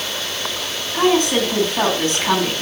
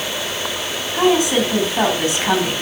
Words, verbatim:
Hyacinth had felt this coming.